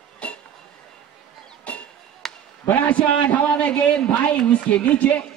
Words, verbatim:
बड़ा शॉट हवा में, गेंद भाई उसके नीचे।